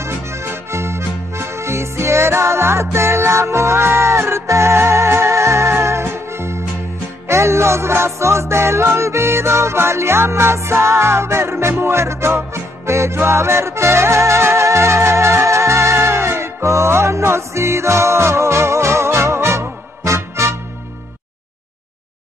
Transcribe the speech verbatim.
Quisiera darte la muerte en los brazos del olvido, valía más haberme muerto que yo haberte conocido.